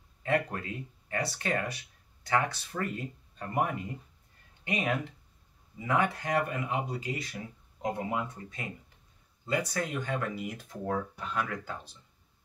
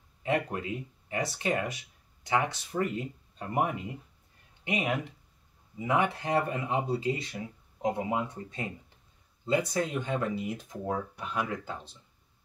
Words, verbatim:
equity as cash, tax-free money, and not have an obligation of a monthly payment. Let's say you have a need for one hundred thousand dollars.